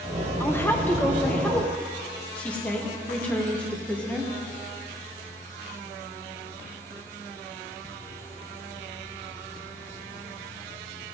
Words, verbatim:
I'll have to go for help," she said, returning to the prisoner.